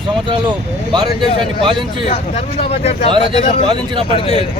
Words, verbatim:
సంవత్సరాలు భారతదేశాన్ని పాలించి భారతదేశం పాలించినప్పటికీ